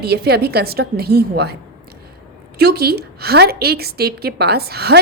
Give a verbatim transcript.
DFA अभी construct नहीं हुआ है, क्योंकि हर एक स्टेट के पास हर